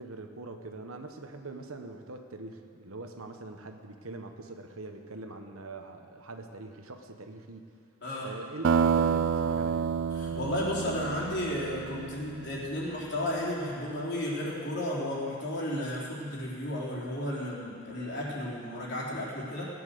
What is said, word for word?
غير الكوره وكده. انا عن نفسي بحب مثلا المحتوى التاريخي، اللي هو اسمع مثلا حد بيتكلم عن قصه تاريخيه، بيتكلم عن حدث تاريخي، شخص تاريخي. آه. والله بص انا عندي كنت اتنين محتوى يعني بحبهم قوي غير الكوره، هو محتوى الفود ريفيو او اللي هو الاكل ومراجعات الاكل وكده.